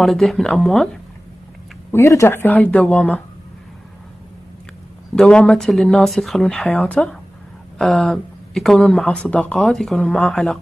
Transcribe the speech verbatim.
لديه من أموال، ويرجع في هاي الدوامة، دوامة اللي الناس يدخلون حياته، يكونون معه صداقات، يكونون معه علاقات.